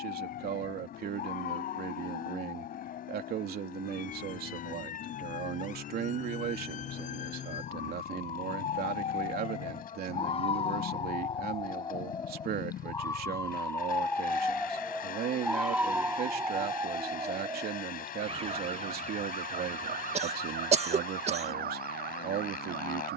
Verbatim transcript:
Patches of color appeared in the radiant ring, echoes of the main source of light. There are no strained relations in this hut, and nothing more emphatically evident than the universally amiable spirit which is shown on all occasions. The laying out of the fish trap was his action, and the catches are his field of labor. Nets and rubber fires, all with a view to